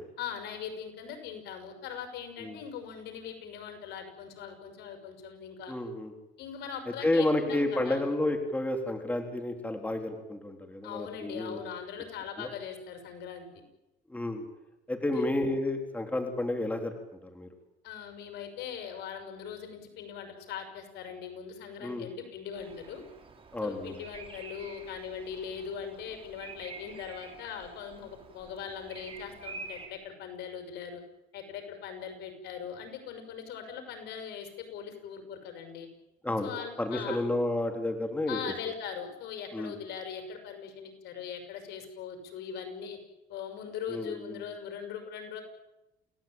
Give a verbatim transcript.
ఆ! నైవేద్యం కింద తింటాము. తర్వాతేంటంటే హ్మ్. ఇంక వండినవి పిండి వంటలు అవి కొంచెం, అవి కొంచెం, అవి కొంచెం ఇంకా, హ్మ్. హ్మ్. ఇంక మనం అయితే అప్పటిదాకా మనకి ఏడుంటాం కదా! పండగల్లో ఎక్కువగా సంక్రాంతిని చాలా బాగా జరుపుకుంటూ ఉంటారు గదా! మన అవునండి. తెలుగు అవును. ఆంధ్రాలో చాలా సంస్కృతిలో. బాగా జేస్తారు సంక్రాంతి. హ్మ్. అయితే మీ సంక్రాంతి పండుగ ఎలా జరుపుకుంటారు మీరు? ఆ! మేమైతే వారం ముందు రోజు నుంచి పిండి వంటలు స్టార్ట్ చేస్తారండి. ముందు సంక్రాంతి హ్మ్. అంటే పిండి వంటలు. సో, అవును. పిండి నిజంగా. వంటలు కానివ్వండి, లేదు అంటే పిండి వంటలయిపోయిన తర్వాత కొ మగ మగవాళ్ళందరూ ఏం చేస్తా ఉంటారు, ఎక్కడెక్కడ పందాలొదిలారు, ఎక్కడెక్కడ పందాలు పెట్టారు. అంటే కొన్ని కొన్ని చోట్ల పందాలు ఏస్తే పోలీసులు ఊరుకోరు కదండీ! సో, అవును. ఆల్ ఆ! పర్మిషన్ ఉన్న వాటి దగ్గరనే ఆ! చేస్తారు. వెళ్తారు. సో, ఎక్కడ హ్మ్. వదిలారు, ఎక్కడ పర్మిషన్ ఇచ్చారు, ఎక్కడ చేసుకోవచ్చు ఇవన్నీ ఓహ్, ముందు రోజు హ్మ్. ముందు హ్మ్. రోజు రెండు రో రెండు రోజులు